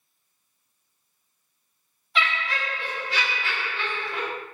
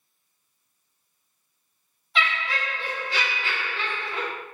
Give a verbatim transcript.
(no speech)